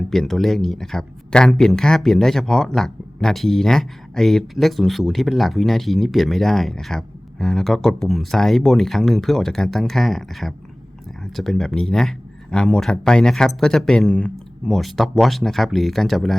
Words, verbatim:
เปลี่ยนตัวเลขนี้นะครับการเปลี่ยนค่าเปลี่ยนได้เฉพาะหลักนาทีนะไอ้เลขศูนย์ ศูนย์ที่เป็นหลักวินาทีนี้เปลี่ยนไม่ได้นะครับแล้วก็กดปุ่มไซส์บนอีกครั้งหนึ่งเพื่อออกจากการตั้งค่านะครับจะเป็นแบบนี้นะโหมดถัดไปนะครับก็จะเป็นโหมด stopwatch นะครับหรือการจับเวลา